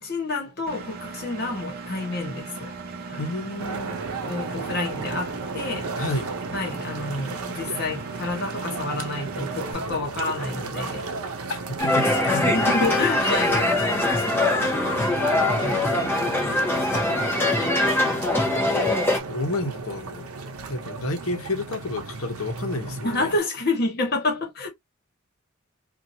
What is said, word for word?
診断と骨格診断はもう対面です。うーん。オフラインで会って、はい。はい、あの、実際体とか触らないと骨格はわからないので。オンラインだとなんか外見フィルターとかかかるとわかんないですね。あ、確かに。